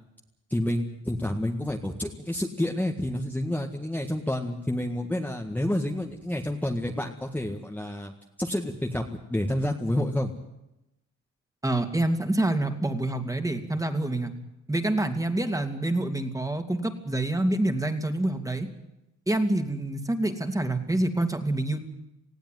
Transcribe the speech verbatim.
thì mình thỉnh thoảng mình cũng phải tổ chức những cái sự kiện ấy, thì nó sẽ dính vào những cái ngày trong tuần. Thì mình muốn biết là nếu mà dính vào những cái ngày trong tuần thì các bạn có thể gọi là sắp xếp được lịch học để tham gia cùng với hội không? Ờ, em sẵn sàng là bỏ buổi học đấy để tham gia với hội mình ạ. Về căn bản thì em biết là bên hội mình có cung cấp giấy miễn điểm danh cho những buổi học đấy. Em thì xác định sẵn sàng là cái gì quan trọng thì mình ưu